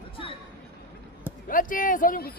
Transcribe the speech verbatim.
그렇지 서준 굿샷.